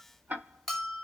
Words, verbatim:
(no speech)